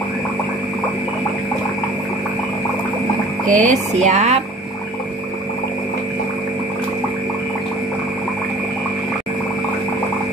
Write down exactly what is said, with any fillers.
Oke, siap.